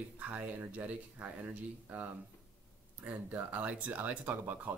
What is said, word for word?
high energetic, high energy, um, and uh, I like to I like to talk about culture.